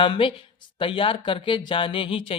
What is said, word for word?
में तैयार करके जाने ही चाहिए।